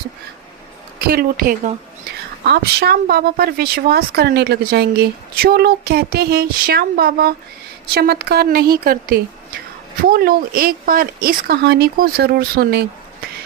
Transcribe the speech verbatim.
खिल उठेगा। आप श्याम बाबा पर विश्वास करने लग जाएंगे। जो लोग कहते हैं श्याम बाबा चमत्कार नहीं करते, वो लोग एक बार इस कहानी को ज़रूर सुने।